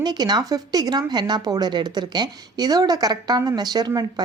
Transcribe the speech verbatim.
இன்றைக்கி நான் fifty gram henna powder எடுத்திருக்கேன். இதோட கரெக்டான மெஷர்மெண்ட்